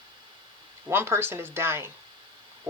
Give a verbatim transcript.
One person is dying